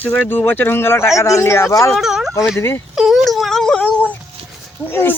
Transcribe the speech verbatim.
করে দু বছর হয়ে গেল টাকা ধার লিয়া, বল কবে দিবি?